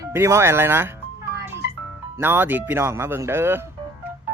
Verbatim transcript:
มินิมอลแอนอะไรนะนอดิกพี่น้องมาเบิ่งเด้อ